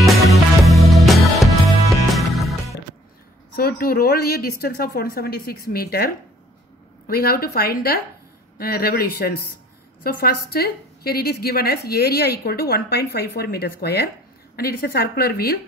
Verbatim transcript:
So to roll a distance of one hundred seventy-six meter, we have to find the uh, revolutions. So first, here it is given as area equal to one point five four meter square, and it is a circular wheel.